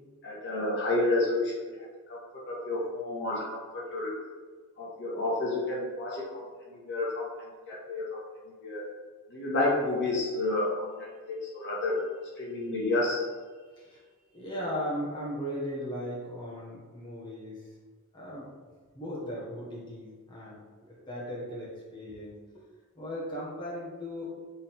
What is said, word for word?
at a higher resolution at the comfort of your home or the comfort or of your office. You can watch it from anywhere, from any cafe, from anywhere. Do you like movies uh, on Netflix or other streaming medias? Yeah, I'm I'm really like on movies, um, both the O T Ts and the theatrical experience. While comparing to